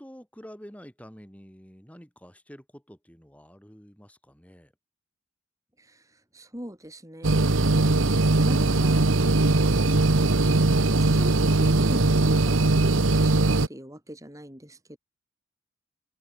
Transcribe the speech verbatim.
と比べないために何かしてることっていうのはありますかね？そうですね。何か実際に特にっていうわけじゃないんですけ